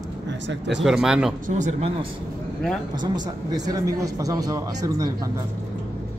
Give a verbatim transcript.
Exacto. Es su hermano. Somos hermanos. ¿Ya? Pasamos a, de ser amigos pasamos a, a ser una hermandad.